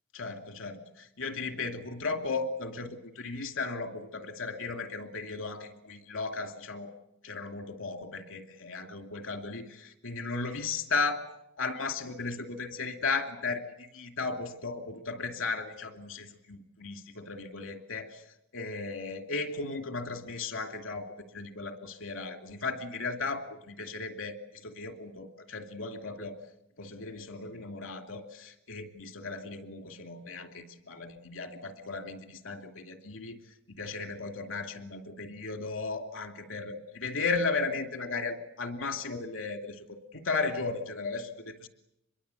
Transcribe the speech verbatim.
Certo, certo. Io ti ripeto, purtroppo da un certo punto di vista non l'ho potuto apprezzare appieno perché era un periodo anche in cui i locals, diciamo, c'erano molto poco, perché eh, anche con quel caldo lì, quindi non l'ho vista al massimo delle sue potenzialità in termini di vita, ho potuto, ho potuto apprezzarla, diciamo, in un senso più turistico, tra virgolette, eh, e comunque mi ha trasmesso anche già un pochettino di quell'atmosfera così. Infatti, in realtà, appunto, mi piacerebbe, visto che io appunto a certi luoghi proprio, posso dire, mi sono proprio innamorato, e visto che alla fine comunque sono neanche si parla di, di viaggi particolarmente distanti o impegnativi, mi piacerebbe poi tornarci in un altro periodo anche per rivederla veramente magari al, al massimo delle, delle sue tutta la regione in generale. Adesso ti ho detto